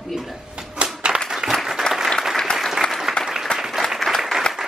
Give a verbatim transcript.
We're done.